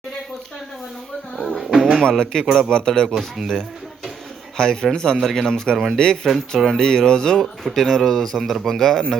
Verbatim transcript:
మా లక్కీ కూడా బర్త్డేకి వస్తుంది. హాయ్ ఫ్రెండ్స్, అందరికీ నమస్కారం అండి. ఫ్రెండ్స్ చూడండి, ఈరోజు పుట్టినరోజు సందర్భంగా